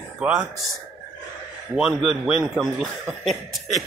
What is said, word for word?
bucks. One good win comes along.